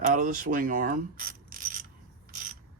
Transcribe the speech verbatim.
out of the swing arm.